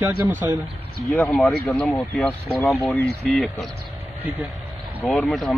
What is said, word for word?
क्या क्या मसाइल है? ये हमारी गंदम होती है सोलह बोरी फी एकड़, ठीक है। गवर्नमेंट